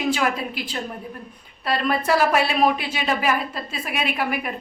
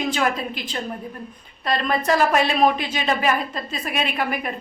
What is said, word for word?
Change होते किचनमध्ये पण. तर मग चला पहिले मोठे जे डबे आहेत तर ते सगळे रिकामे करते.